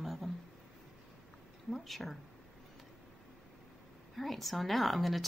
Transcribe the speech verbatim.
of them. I'm not sure. All right, so now I'm going to